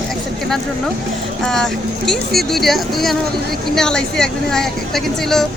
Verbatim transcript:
একসাথে কেনার জন্য কিনছি দুইটা দুই আনা কিনে হালাইছি। একদিন একটা কিনছিল